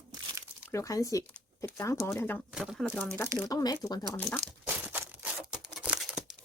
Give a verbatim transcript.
그리고 간식 백 장, 덩어리 한 장 하나 들어갑니다. 그리고 떡맥 두 권 들어갑니다.